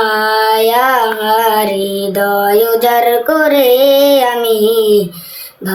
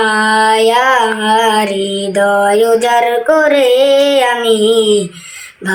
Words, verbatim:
আয়া হৃদয় উজাড় করে আমি